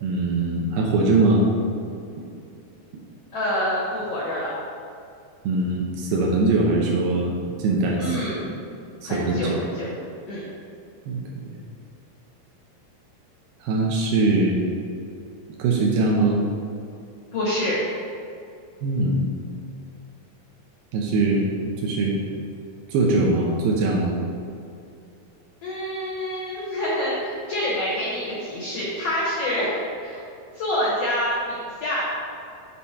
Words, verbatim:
嗯，还活着吗？呃，不活着了。嗯，死了很久，还是说近代死的？嗯，死了很很久。久很久。嗯，他是科学家吗？不是。嗯，他是就是作者吗？作家吗？嗯，这里面给你一个提示，他是作家笔下的。